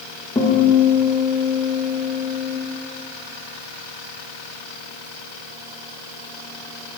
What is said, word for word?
(no speech)